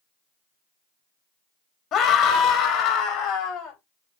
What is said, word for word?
(no speech)